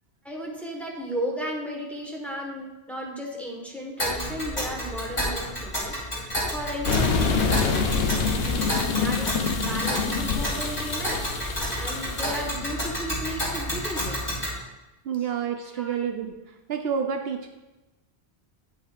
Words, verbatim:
I would say that yoga and meditation are not just ancient traditions, they are modern necessities. For anyone seeking clarity, balance, and fulfillment, and they are a beautiful place to begin with. Yeah, it's really good. Like yoga teach